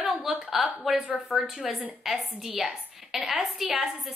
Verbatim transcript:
I'm gonna look up what is referred to as an S D S. An S D S is